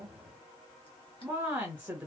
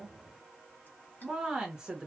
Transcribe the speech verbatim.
Come on, said the